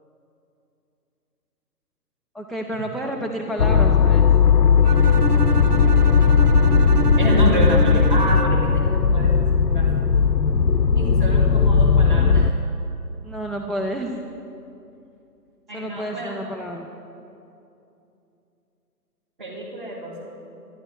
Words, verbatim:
Ok, pero no puedes repetir palabras, ¿sabes? Era el nombre de la película. Ah, pero no puedes especificar. Y solo como dos palabras. No, no puedes. Ay, Solo no, puedes ser pero una palabra. película de Rosa.